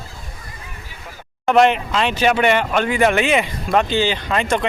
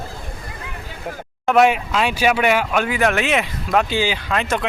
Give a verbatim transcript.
ભાઈ અહીંથી આપણે અલવિદા લઈએ, બાકી અહીં તો